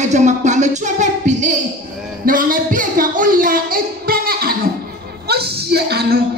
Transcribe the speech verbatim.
Ajama pa me tuabe bine. Na wana bieka ola ekpene ano. Ohie ano.